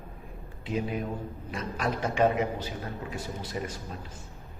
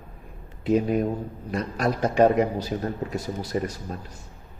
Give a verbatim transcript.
tiene una alta carga emocional porque somos seres humanos.